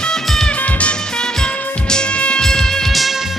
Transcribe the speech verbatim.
(no speech)